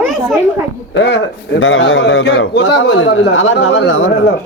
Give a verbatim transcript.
দাঁড়াও দাঁড়াও দাঁড়াও কথা বলেন আবার আবার আবার